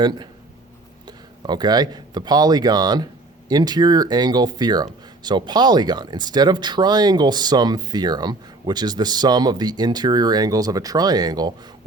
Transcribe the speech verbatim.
okay, the polygon interior angle theorem. So polygon, instead of triangle sum theorem, which is the sum of the interior angles of a triangle,